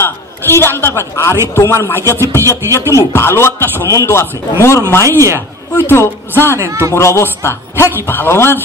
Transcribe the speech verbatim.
এই রান্না পারি। আরে তোমার মাইয়া তুই বিয়ে দিয়ে দিমু, ভালো একটা সম্বন্ধ আছে। মোর মাইয়া ওই তো জানেন তো মোর অবস্থা, হ্যাঁ কি ভালো মানুষ।